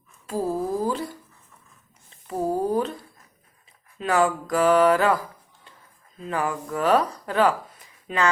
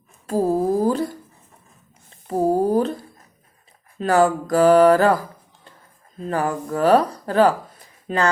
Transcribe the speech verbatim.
પૂર પૂર નગર નગર